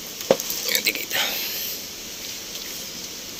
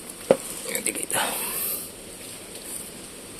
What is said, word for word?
Nanti kita.